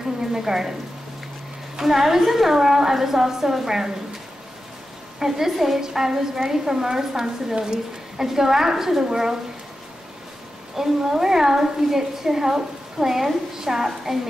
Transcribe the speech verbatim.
in the garden. When I was in Lowell, I was also a brownie. At this age, I was ready for more responsibilities and to go out into the world. In Lower L, you get to help plan, shop, and make